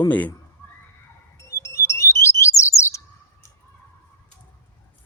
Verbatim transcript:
comer.